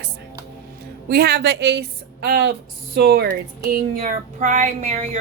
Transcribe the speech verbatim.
We have the Ace of Swords in your primary,